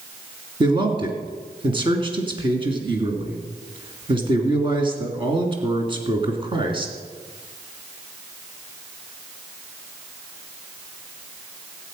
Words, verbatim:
They loved it and searched its pages eagerly as they realized that all its words spoke of Christ.